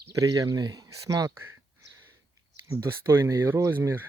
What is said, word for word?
приємний смак, достойний розмір.